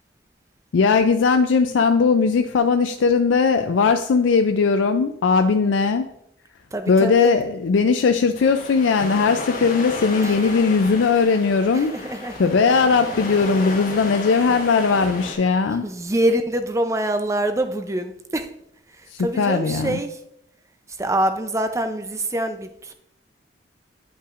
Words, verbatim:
Ya Gizemcim, sen bu müzik falan işlerinde varsın diye biliyorum abinle. Tabii tabii. Böyle beni şaşırtıyorsun yani. Her seferinde senin yeni bir yüzünü öğreniyorum. Töbe yarabbi diyorum, bu kızda ne cevherler varmış ya. Yerinde duramayanlar da bugün. Tabii Süper canım ya. şey işte abim zaten müzisyen bir